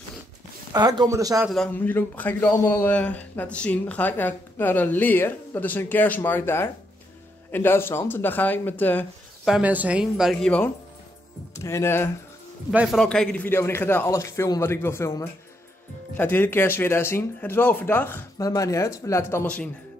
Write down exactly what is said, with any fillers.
Aankomende zaterdag moet jullie, ga ik jullie allemaal uh, laten zien. Dan ga ik naar, naar de Leer. Dat is een kerstmarkt daar. In Duitsland. En daar ga ik met uh, een paar mensen heen waar ik hier woon. En uh, blijf vooral kijken die video. En ik ga daar alles filmen wat ik wil filmen. Ik laat de hele kerst weer daar zien. Het is wel overdag. Maar dat maakt niet uit. We laten het allemaal zien.